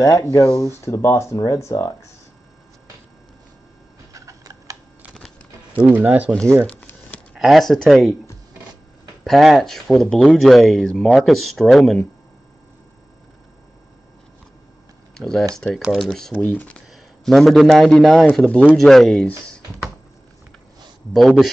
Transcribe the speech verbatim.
That goes to the Boston Red Sox. Ooh, nice one here. Acetate patch for the Blue Jays, Marcus Stroman. Those acetate cards are sweet. Number to ninety-nine for the Blue Jays, Bo Bichette.